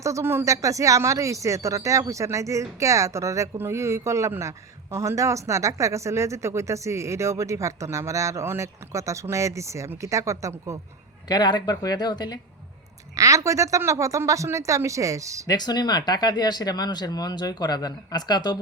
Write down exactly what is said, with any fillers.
তো তুমি দেখতেছি আমার হয়েছে তোরা টেয়া পয়সা নাই যে কে তোরা কোনো ইয়ে করলাম না অহন দেওয়াস না ডাক্তার কাছে লয়ে যেতে কইতাছি এইটাও বেটি পারতো না আমার আর অনেক কথা শোনাইয়া দিছে আমি কিতা করতাম কো কেন আরেকবার কইয়া দেও তাইলে আর কই দিতাম না প্রথম বাসনই তো আমি শেষ দেখছো নি মা টাকা দিয়া সেটা মানুষের মন জয় করা যায় না আজকাল তো